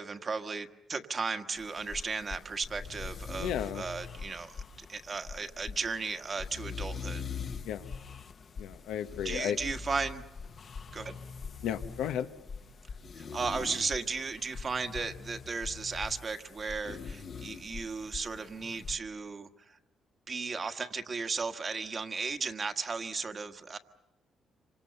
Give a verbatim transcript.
and probably took time to understand that perspective of, Yeah. uh, you know, a, a journey uh, to adulthood. Yeah. Yeah, I agree. Do you I, do you find? Go ahead. No, go ahead. Uh, I was going to say, do you do you find that, that there's this aspect where y you sort of need to be authentically yourself at a young age, and that's how you sort of uh,